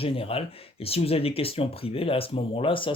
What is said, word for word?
général. Et si vous avez des questions privées, là, à ce moment-là, ça